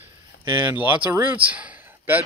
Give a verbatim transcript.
And lots of roots. Bad